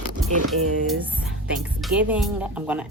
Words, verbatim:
It is Thanksgiving. I'm gonna